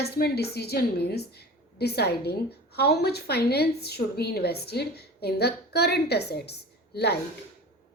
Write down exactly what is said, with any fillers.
Investment decision means deciding how much finance should be invested in the current assets like